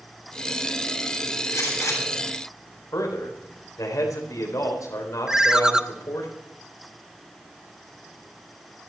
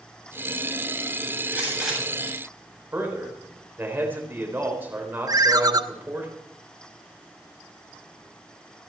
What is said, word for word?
Further, the heads of the adults are not so out of proportion.